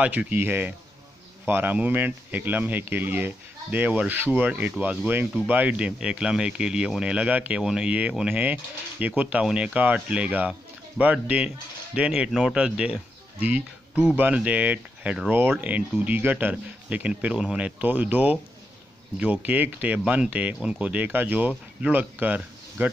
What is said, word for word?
आ चुकी है। For a moment, एक लम्हे के लिए, दे were sure it was going to bite them, एक लम्हे के लिए उन्हें लगा कि उन्हें ये उन्हें ये कुत्ता उन्हें काट लेगा। But then it notice the to Burns that had rolled into the gutter, लेकिन फिर उन्होंने तो दो जो केक थे बन थे उनको देखा जो लुढ़क कर